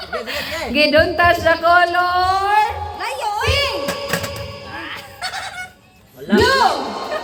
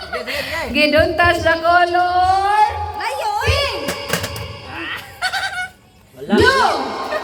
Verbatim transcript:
Giduntas sa color. Layo eh. Wala.